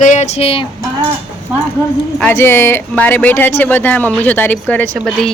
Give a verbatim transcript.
ગયા છે આજે બારે બેઠા છે બધા. મમ્મી જો તારીફ કરે છે બધી.